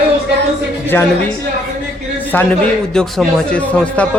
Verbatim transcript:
जान्हवी सान्हवी उद्योग समूहाचे संस्थापक